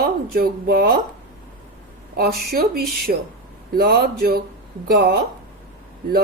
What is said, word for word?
যোগ ব অশ্ব বিশ্ব ল যোগ গ